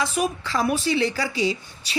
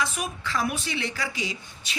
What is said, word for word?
असुब खामोशी लेकर के